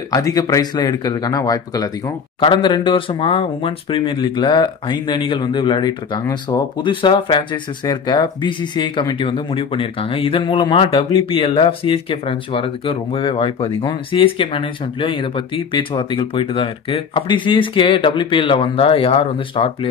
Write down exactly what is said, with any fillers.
அதிக பிரைஸ்ல எடுக்கிறதுக்கான வாய்ப்புகள் அதிகம். கடந்த ரெண்டு வருஷமா உமன்ஸ் பிரீமியர் லீக்ல ஐந்து அணிகள் வந்து விளையாடிட்டு இருக்காங்க. ஸோ புதுசா பிரான்சைஸ் சேர்க்க பிசிசிஐ கமிட்டி வந்து முடிவு பண்ணிருக்காங்க. இதன் மூலமா டபிள்யூபிஎல்ல சிஎஸ்கே பிரான்ச் வரதுக்கு ரொம்பவே வாய்ப்பு அதிகம். சிஎஸ்கே மேனேஜ்மெண்ட்லயும் இதை பத்தி பேச்சுவார்த்தைகள் போயிட்டு தான் இருக்கு. அப்படி சிஎஸ்கே டபிள்யூபிஎல்ல வந்தா யார் வந்து ஸ்டார் பிளேயர்